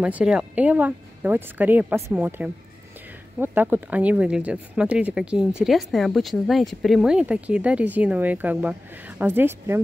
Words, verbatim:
Материал Эва. Давайте скорее посмотрим. Вот так вот они выглядят. Смотрите, какие интересные. Обычно, знаете, прямые такие, да, резиновые как бы. А здесь прям